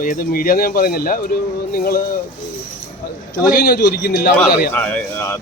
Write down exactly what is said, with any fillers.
ഏത് മീഡിയ ഞാൻ പറയുന്നില്ല, ഒരു നിങ്ങൾ ചോദ്യം ഞാൻ ചോദിക്കുന്നില്ല, അവർക്കറിയാം.